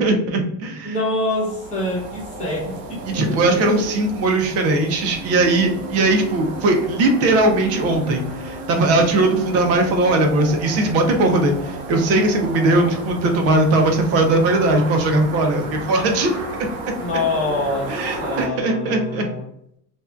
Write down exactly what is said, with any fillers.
Nossa, que sério. E, tipo, eu acho que eram cinco molhos diferentes. E aí, e aí tipo, foi literalmente ontem. Ela tirou do fundo da armário e falou, olha, amor, isso é bota pouco daí. Eu sei que esse me deu, tipo, ter tomado e tal, mas tá fora da validade. Posso jogar fora? Eu fiquei forte. Nossa.